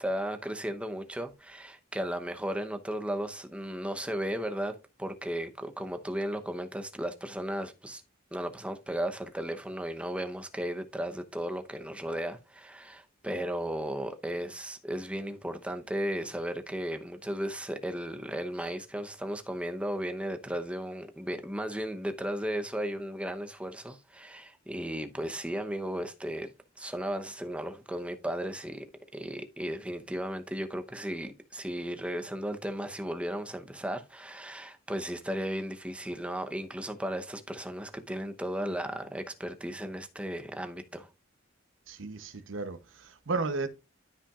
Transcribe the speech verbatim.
está creciendo mucho, que a lo mejor en otros lados no se ve, ¿verdad? Porque co- como tú bien lo comentas, las personas pues nos la pasamos pegadas al teléfono y no vemos qué hay detrás de todo lo que nos rodea. Pero es, es bien importante saber que muchas veces el, el maíz que nos estamos comiendo viene detrás de un, vi- más bien detrás de eso hay un gran esfuerzo. Y pues sí, amigo, este, son avances tecnológicos muy padres y, y, y definitivamente yo creo que si, si regresando al tema, si volviéramos a empezar, pues sí estaría bien difícil, ¿no? Incluso para estas personas que tienen toda la expertise en este ámbito. Sí, sí, claro. Bueno, de